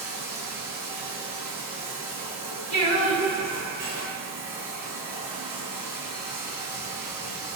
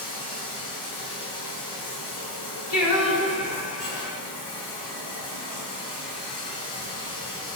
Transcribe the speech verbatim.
Dude.